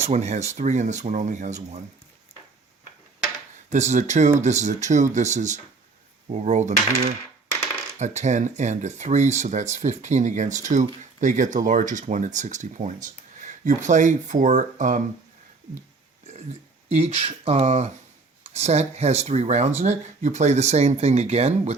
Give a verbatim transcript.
This one has three and this one only has one. This is a two, this is a two, this is, we'll roll them here, a ten and a three, so that's fifteen against two. They get the largest one at sixty points. You play for, um, each uh, set has three rounds in it. You play the same thing again with